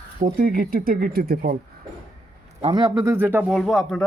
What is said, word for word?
প্রতি গিট্টিতে গিট্টিতে ফল। আমি আপনাদের যেটা বলবো আপনারা